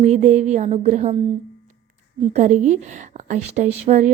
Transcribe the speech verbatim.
లక్ష్మీదేవి అనుగ్రహం కలిగి అష్టైశ్వర్య